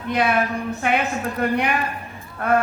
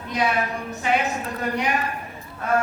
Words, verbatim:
yang saya sebetulnya